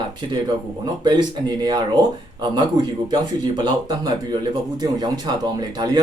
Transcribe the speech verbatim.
ဖြစ်တဲ့အတွက်ကိုပေါ့နော် Palace အနေနဲ့ကတော့မက်ဂူဟီကိုပြောင်းရွှေ့ရေးဘလောက်တတ်မှတ်ပြီးတော့ Liverpool တင်းကိုရောင်းချသွားမလဲဒါလေး